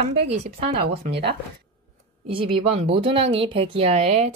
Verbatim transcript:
삼백이십사 나오겠습니다. 이십이 번 모두낭이 백 이하의